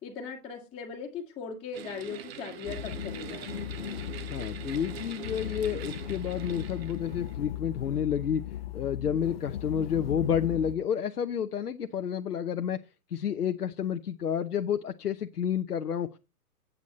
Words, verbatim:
इतना trust level है कि छोड़ के गाड़ियों की चाबियाँ सब चली जाती। हाँ, तो ये चीज़ जो है ये उसके बाद मेरे साथ बहुत ऐसे फ्रीक्वेंट होने लगी जब मेरे कस्टमर जो है वो बढ़ने लगे। और ऐसा भी होता है ना कि फॉर एग्जांपल अगर मैं किसी एक कस्टमर की कार जो है बहुत अच्छे से क्लीन कर रहा हूँ,